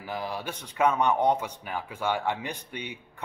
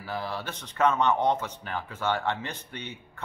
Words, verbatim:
Uh, this is kind of my office now because I, I missed the